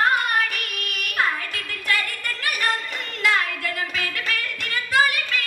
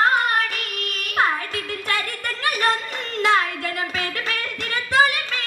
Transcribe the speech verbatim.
പാട്ടിടും ചരിതങ്ങളൊന്നായി ജനം പേര് പേര്